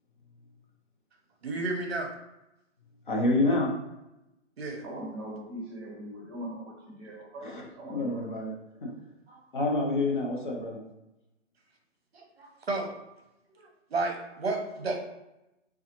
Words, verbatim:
Do you hear me now? I hear you now. Yeah. I don't know what he said we were doing or what you did on purpose. I don't know about it. I'm over here now. What's up, brother? So, like, what the